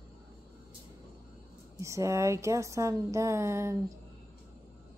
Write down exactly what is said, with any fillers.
He said, I guess I'm done.